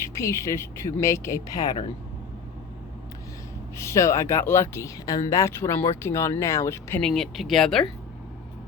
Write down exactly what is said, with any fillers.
pieces to make a pattern. So I got lucky, and that's what I'm working on now, is pinning it together.